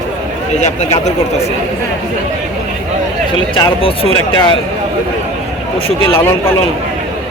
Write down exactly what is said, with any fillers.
এই যে আপনার গাদর করতেছে। আসলে চার বছর একটা পশুকে লালন পালন